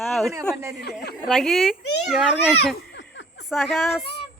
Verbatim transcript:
Ragi, you are Sahas.